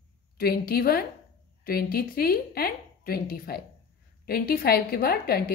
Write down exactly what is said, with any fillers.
Twenty one, twenty three and twenty five. Twenty five के बाद twenty